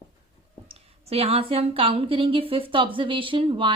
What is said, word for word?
तो यहाँ से हम काउंट करेंगे फिफ्थ ऑब्जर्वेशन, वन